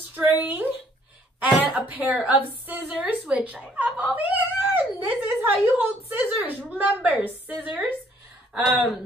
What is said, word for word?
string and a pair of scissors, which I have over here. And this is how you hold scissors. Remember, scissors. Um,